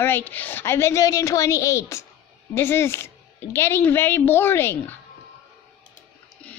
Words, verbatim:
Alright, I've been doing it in twenty-eight. This is getting very boring.